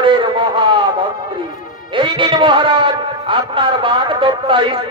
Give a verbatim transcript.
মহামন্ত্রী। এই দিন মহারাজ আপনার বাগদত্তা